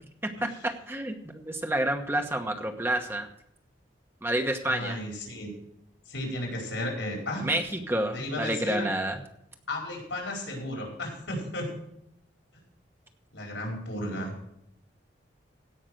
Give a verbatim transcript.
¿Dónde está la gran plaza o macroplaza? Madrid, España. Ay, sí. Sí, tiene que ser. eh, ah, te México. iba a No le creo decir nada. habla hispana seguro. La gran purga.